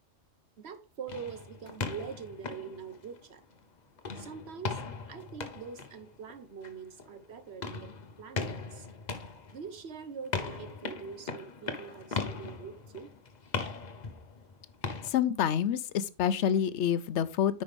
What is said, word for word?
That photo has become legendary in our group chat. Sometimes I think those unplanned moments are better than the planned ones. Do you share your candid photos with people outside your group too? Sometimes, especially if the photo